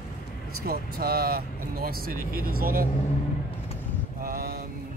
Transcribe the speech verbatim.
It's got uh, a nice set of headers on it. Um,